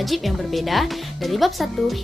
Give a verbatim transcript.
wajib yang berbeda dari bab satu